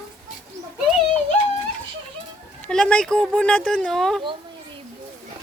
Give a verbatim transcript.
Hala, may kubo na dun, oh.